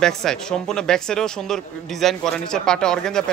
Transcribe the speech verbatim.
back side সম্পূর্ণ back সাইডেও সুন্দর ডিজাইন করা, নিচের পাটা অর্গানজা